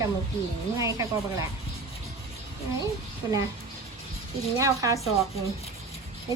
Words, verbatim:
แต่หมูกินเมื่อยค่ะก็บังละไอ้คุณนะกินเงาคาศอกหนึ่ง